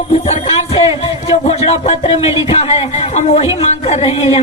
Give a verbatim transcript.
सरकार से जो घोषणा पत्र में लिखा है हम वही मांग कर रहे हैं।